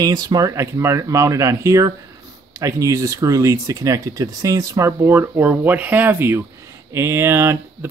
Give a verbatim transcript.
SainSmart. I can mount it on here. I can use the screw leads to connect it to the SainSmart board or what have you. And the